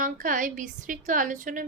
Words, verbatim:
সংখ্যায় বিস্তৃত আলোচনা